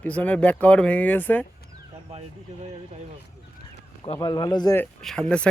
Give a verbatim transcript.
পিছনের back cover ভেঙে গেছে, কপাল ভালো যে সামনের